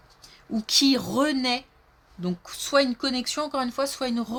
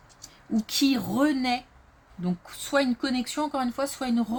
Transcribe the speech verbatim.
ou qui renaît. Donc soit une connexion, encore une fois, soit une